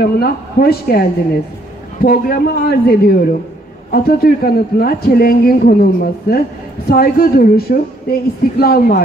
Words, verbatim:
Programına hoş geldiniz. Programı arz ediyorum. Atatürk anıtına çelengin konulması, saygı duruşu ve istiklal marşı.